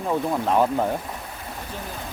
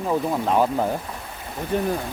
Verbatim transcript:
오종은 나왔나요? 어제는